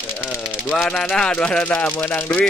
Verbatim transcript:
Uh, dua anak-anak, dua anak menang duit.